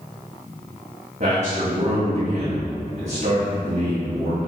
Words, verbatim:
Baxter groaned again and started to bleed more